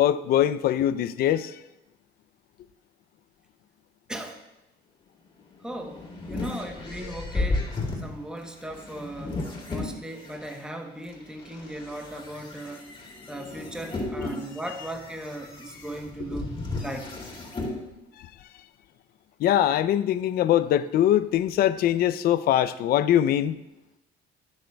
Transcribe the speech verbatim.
Work going for you these days? Oh, you know, it's been okay. Some world stuff uh, mostly, but I have been thinking a lot about uh, the future and what work uh, is going to look like. Yeah, I've been thinking about that too. Things are changes so fast. What do you mean?